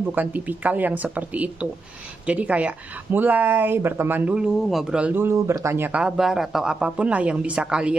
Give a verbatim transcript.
bukan tipikal yang seperti itu. Jadi kayak mulai berteman dulu, ngobrol dulu, bertanya kabar atau apapun lah yang bisa kalian